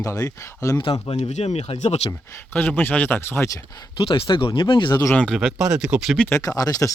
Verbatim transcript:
dalej, ale my tam chyba nie będziemy jechać, zobaczymy. W każdym bądź razie tak, słuchajcie, tutaj z tego nie będzie za dużo nagrywek, parę tylko przybitek, a resztę